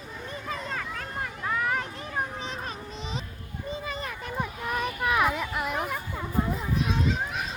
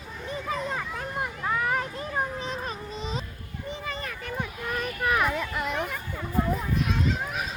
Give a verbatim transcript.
มีขยะเต็มหมดเลยที่โรงเรียนแห่งนี้มีขยะเต็มหมดเลยค่ะเอาไว้